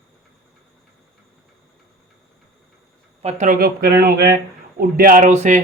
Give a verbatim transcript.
पत्थरों के उपकरण हो गए, उड्यारों से